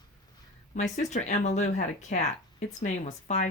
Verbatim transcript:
My sister Emma Lou had a cat. Its name was Five